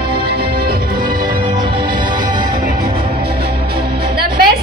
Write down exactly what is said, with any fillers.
The best